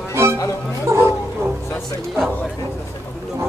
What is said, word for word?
Alors, ça, c'est voilà.